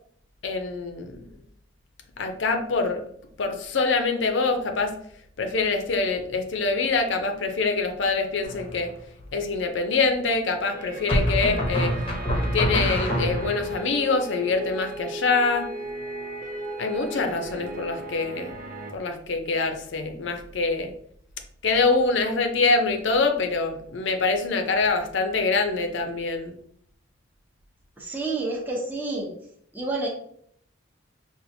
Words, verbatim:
en, acá por, por solamente vos, capaz prefiere el estilo, el estilo de vida, capaz prefiere que los padres piensen que es independiente, capaz prefiere que eh, tiene eh, buenos amigos, se divierte más que allá. Hay muchas razones por las que, por las que quedarse, más que... Quedó una, es re tierno y todo, pero me parece una carga bastante grande también. Sí, es que sí. Y bueno,